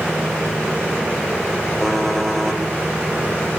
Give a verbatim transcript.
(no speech)